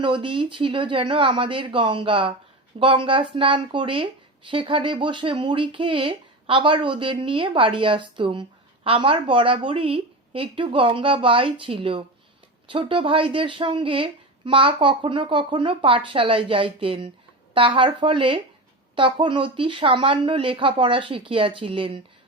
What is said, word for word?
নদী ছিল যেন আমাদের গঙ্গা। গঙ্গা স্নান করে সেখানে বসে মুড়ি খেয়ে আবার ওদের নিয়ে বাড়ি আসতুম। আমার বরাবরই একটু গঙ্গা বাই ছিল। ছোট ভাইদের সঙ্গে মা কখনো কখনো পাঠশালায় যাইতেন, তাহার ফলে তখন অতি সামান্য লেখাপড়া শিখিয়াছিলেন।